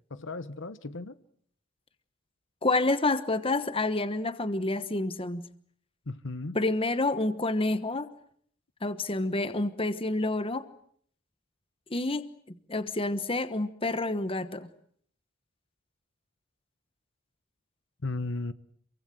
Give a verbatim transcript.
Otra vez, otra vez, qué pena. ¿Cuáles mascotas habían en la familia Simpsons? Ujú. Primero, un conejo. Opción B, un pez y un loro. Y opción C, un perro y un gato. Mm,